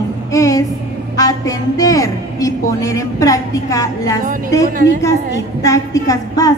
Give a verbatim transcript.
es atender y poner en práctica las técnicas y tácticas básicas